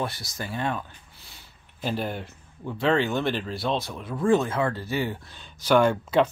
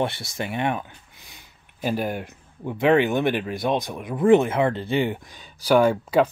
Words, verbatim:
flush this thing out. And uh, with very limited results, it was really hard to do. So I got